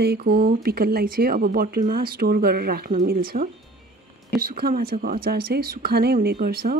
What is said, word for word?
को पिकललाई चाहिँ अब बोतलमा स्टोर गरेर राख्न मिल्छ। यो सुक्खा माछाको अचार चाहिँ सुक्खा नै हुने गर्छ।